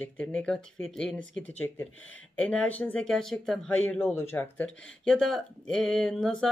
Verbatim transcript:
Negatifliğiniz gidecektir. Enerjinize gerçekten hayırlı olacaktır. Ya da e, nazar